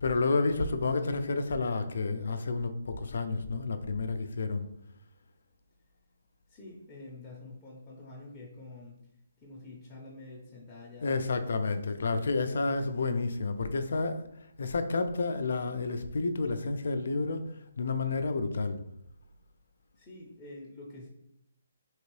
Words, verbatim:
Pero luego he visto, supongo que te refieres a la que hace unos pocos años, ¿no? La primera que hicieron. Sí, eh, de hace unos pon- cuantos años que es con Timothy Chalamet, Zendaya. Exactamente, claro, sí, esa es buenísima, porque esa, esa capta la- el espíritu y la esencia del libro de una manera brutal. Sí, eh, lo que